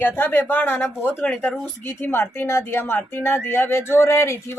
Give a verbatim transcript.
क्या था बे पहाड़ा ना बहुत घनी तरह रूस गई थी, मारती ना दिया मारती ना दिया। वे जो रह रही थी